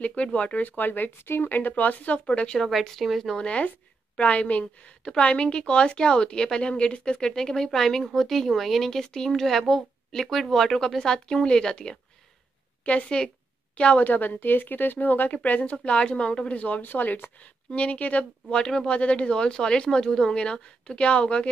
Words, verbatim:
liquid water is called wet stream and the process of production of wet stream is known as priming. तो priming की cause क्या होती है, पहले हम ये डिस्कस करते हैं कि भाई प्राइमिंग होती क्यों है, यानी कि स्टीम जो है वो लिक्विड वाटर को अपने साथ क्यों ले जाती है, कैसे, क्या वजह बनती है इसकी। तो इसमें होगा कि presence of large amount of dissolve solids, यानी कि जब वाटर में बहुत ज़्यादा डिजॉल्व सॉलिड्स मौजूद होंगे ना तो क्या होगा कि